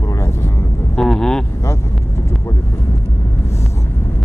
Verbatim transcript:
Управляется. Угу. Да, так чуть-чуть уходит.